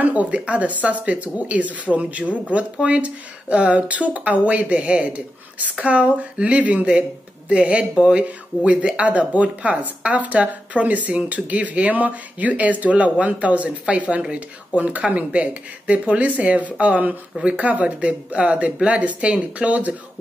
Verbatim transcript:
One of the other suspects, who is from Juru Growth Point, uh, took away the head, skull, leaving the the head boy with the other body parts after promising to give him U S dollar one thousand five hundred on coming back. The police have um, recovered the uh, the blood-stained clothes